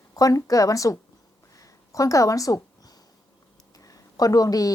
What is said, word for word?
คนเกิดวันศุกร์คนเกิดวันศุกร์คนดวงดี